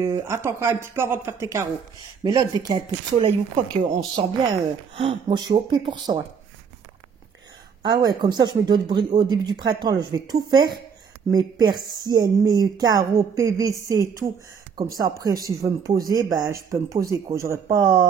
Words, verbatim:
Euh, attends encore un petit peu avant de faire tes carreaux. Mais là, dès qu'il y a un peu de soleil ou quoi, qu'on se sent bien, euh, moi je suis O P pour ça. Ouais. Ah ouais, comme ça je me dis au début du printemps, là, je vais tout faire. Mes persiennes, mes carreaux, P V C et tout. Comme ça après, si je veux me poser, ben je peux me poser quoi. J'aurais pas...